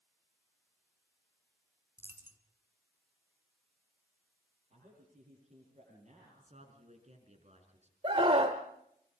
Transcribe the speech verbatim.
I hope you see whose king's threatened now. I saw that you would again be obliged to